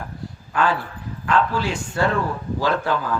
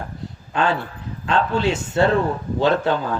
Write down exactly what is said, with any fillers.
आणि आपुले सर्व वर्तमान